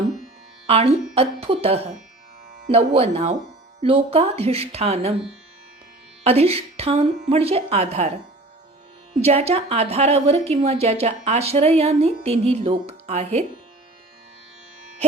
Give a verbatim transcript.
आणि अद्भुतः. नववं नाव लोकाधिष्ठानम. अधिष्ठान म्हणजे आधार. ज्याच्या आधारावर किंवा ज्याच्या आश्रयाने तिन्ही लोक आहेत.